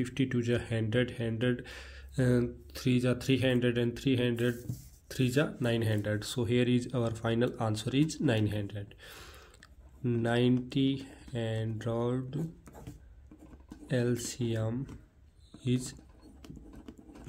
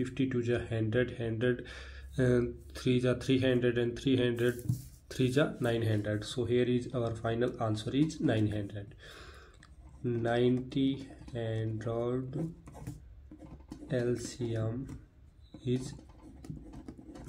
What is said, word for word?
Fifty to जा hundred, hundred three जा three hundred and three hundred three जा nine hundred. So here is our final answer is nine hundred. ninety hundred L C M is